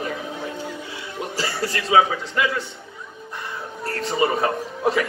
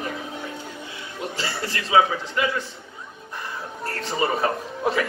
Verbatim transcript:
Well, it seems my apprentice Nedris needs a little help. Okay.